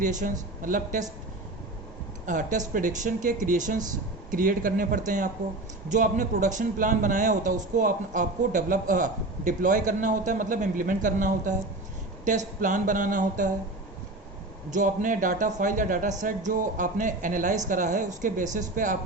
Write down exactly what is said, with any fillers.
Creations मतलब test test prediction के creations create करने पड़ते हैं आपको। जो आपने प्रोडक्शन प्लान बनाया होता है उसको आप, आपको डेवलप डिप्लॉय करना होता है, मतलब इम्प्लीमेंट करना होता है। टेस्ट प्लान बनाना होता है। जो आपने डाटा फाइल या डाटा सेट जो आपने एनालाइज करा है उसके बेसिस पे आप